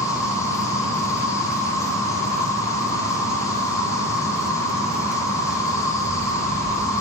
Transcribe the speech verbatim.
(no speech)